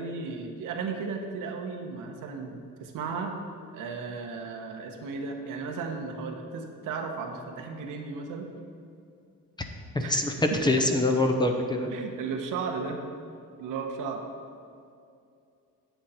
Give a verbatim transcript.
في في أغاني كده كتيرة أوي مثلًا تسمعها آآ اسمه إيه ده، يعني مثلًا هاقول لك تس تعرف عبد الفتاح الجريني مثلًا؟ سمعت الاسم ده برضه قبل كده. اللي بشعر ده، اللي هو بشعر.